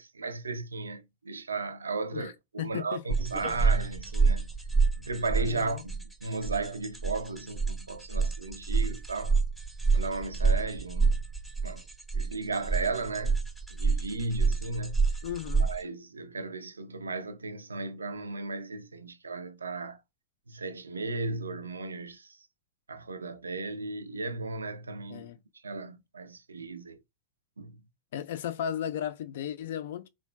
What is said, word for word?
mais fresquinha, deixar a outra, vou mandar uma mensagem, assim, né? Preparei já um mosaico de fotos, assim, com fotos nossas antigas e tal. Mandar uma mensagem, uma, ligar pra ela, né? De vídeo, assim, né? Uhum. Mas eu quero ver se eu dou mais atenção aí pra mamãe mais recente, que ela já tá de sete meses, hormônios à flor da pele, e é bom, né? Também é. deixar ela mais feliz aí. Essa fase da gravidez é muito